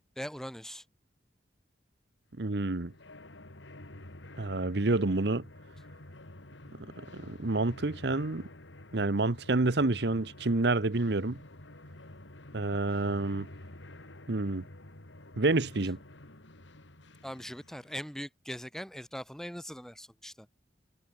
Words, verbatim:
D. Uranüs. Hmm. Ee, biliyordum bunu. Ee, mantıken yani mantıken desem de şu an kim nerede bilmiyorum. Ee, hmm. Venüs diyeceğim. Tamam, Jüpiter. En büyük gezegen, etrafında en hızlı döner sonuçta.